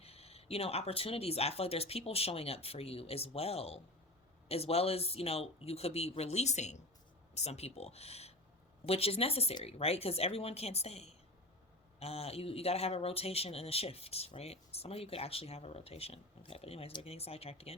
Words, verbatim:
you know, opportunities. I feel like there's people showing up for you as well, as well as, you know, you could be releasing some people, which is necessary, right? Because everyone can't stay. Uh, you, you got to have a rotation and a shift, right? Some of you could actually have a rotation. Okay, but anyways, we're getting sidetracked again.